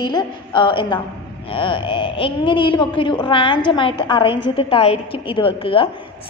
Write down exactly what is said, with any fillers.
ഇതിൽ എന്താ എങ്ങനെയും ഒക്കെ ഒരു റാൻഡമായിട്ട് അറേഞ്ച് ചെയ്തിട്ടായിരിക്കും ഇത് വെക്കുക.